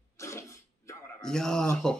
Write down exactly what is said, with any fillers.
Ja, ho.